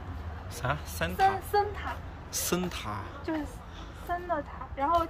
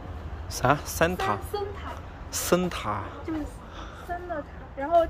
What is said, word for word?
啥？三塔？森塔。森塔。就是森的塔，然后